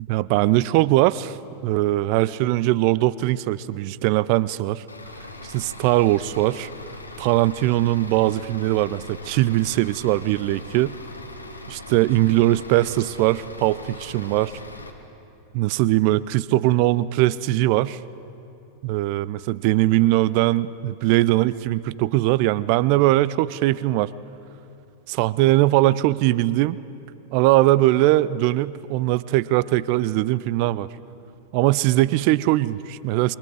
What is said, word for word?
Ya bende çok var. Ee, her şeyden önce Lord of the Rings var, işte bu Yüzüklerin Efendisi var. İşte Star Wars var. Tarantino'nun bazı filmleri var, mesela Kill Bill serisi var, bir ile iki. İşte Inglourious Basterds var, Pulp Fiction var. Nasıl diyeyim, böyle Christopher Nolan'ın Prestige'i var. Ee, mesela Denis Villeneuve'den Blade Runner iki bin kırk dokuz var. Yani bende böyle çok şey film var. Sahnelerini falan çok iyi bildiğim, ara ara böyle dönüp onları tekrar tekrar izlediğim filmler var. Ama sizdeki şey çok ilginç. Mesela